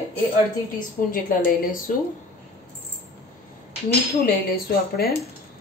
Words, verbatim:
એ અડધી ટીસ્પૂન જેટલા લઈ લેશું। મીઠું લઈ લેશું આપણે।